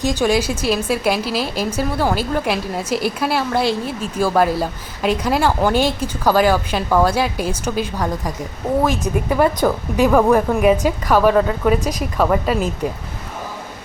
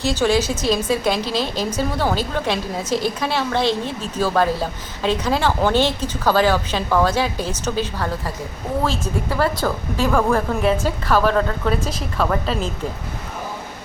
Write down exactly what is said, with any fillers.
গিয়ে চলে এসেছি এমসের ক্যান্টিনে। এমসের মধ্যে অনেকগুলো ক্যান্টিন আছে, এখানে আমরা এই নিয়ে দ্বিতীয়বার এলাম। আর এখানে না অনেক কিছু খাবারের অপশান পাওয়া যায় আর টেস্টও বেশ ভালো থাকে। ওই যে দেখতে পাচ্ছ দেবাবু এখন গেছে খাবার অর্ডার করেছে সেই খাবারটা নিতে।